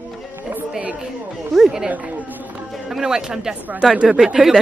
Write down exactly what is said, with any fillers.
It's big. Woo. In it. I'm gonna wait till I'm desperate. Don't do a big poo then.